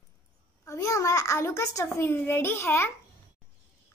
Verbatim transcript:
अभी हमारा आलू का स्टफिंग रेडी है।